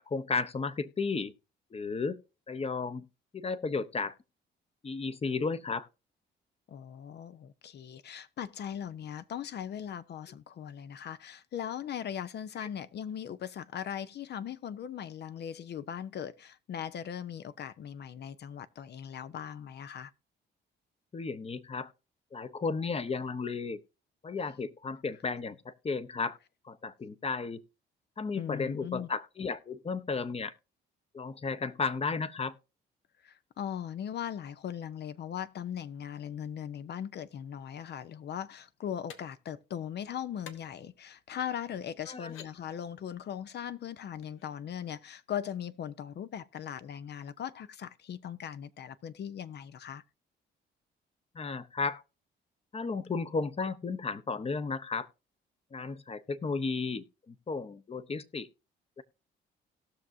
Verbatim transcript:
โครงการ Smart City หรือระยองที่ได้ประโยชน์จาก อี อี ซี ด้วยครับ อ๋อ โอเค ปัจจัยเหล่าเนี้ยต้องใช้เวลาพอสมควรเลยนะคะ แล้วในระยะสั้น ๆ เนี่ย ยังมีอุปสรรคอะไรที่ทำให้คนรุ่นใหม่ลังเลจะอยู่บ้านเกิด แม้จะเริ่มมีโอกาสใหม่ ๆ ในจังหวัดตัวเองแล้วบ้างไหมอะคะ? คืออย่างงี้ครับ หลายคนเนี่ยยังลังเล เพราะอยากเห็นความเปลี่ยนแปลงอย่างชัดเจนครับ ก่อนตัดสินใจ ถ้ามีอืประเด็นอุปสม รรคที่อยากรู้เพิ่มเติมเนี่ย ลองแชร์กันฟังได้นะครับ อ๋อ นี่ว่าหลายคนลังเล เพราะว่าตำแหน่งงานหรือเงินเดือนในบ้านเกิดยังน้อยอะค่ะ หรือว่ากลัวโอกาสเติบโตไม่เท่าเมืองใหญ่ ถ้ารัฐหรือเอกชนนะคะลงทุนโครงสร้างพื้นฐานอย่างต่อเนื่องเนี่ย ก็จะมีผลต่อรูปแบบตลาดแรงงาน แล้วก็ทักษะที่ต้องการในแต่ละพื้นที่ยังไงเหรอคะ? อา ครับ ถ้าลงทุนโครงสร้างพื้นฐานต่อเนื่องนะครับ งานสายเทคโนโลยี ขนส่ง โลจิสติกส์ และ